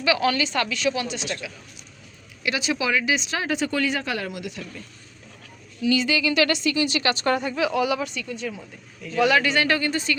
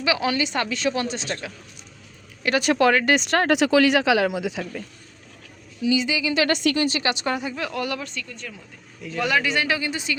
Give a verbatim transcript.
Only ছাব্বিশশো পঞ্চাশ টাকা। এটা হচ্ছে পরের ড্রেসটা, এটা হচ্ছে কলিজা কালার মধ্যে থাকবে, নিচ দিয়ে কিন্তু এটা সিকোয়েন্সি কাজ করা থাকবে, অল ওভার সিকোয়েন্সের মধ্যে। গলার ডিজাইনটাও কিন্তু